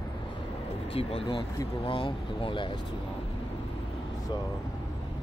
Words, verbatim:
If we keep on doing people wrong, it won't last too long. So